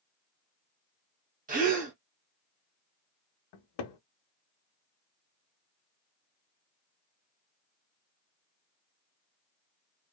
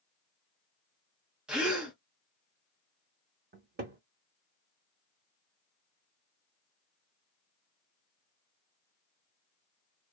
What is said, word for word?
(no speech)